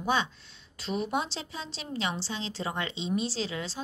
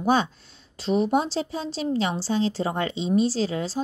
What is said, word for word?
와 두 번째 편집 영상에 들어갈 이미지를 선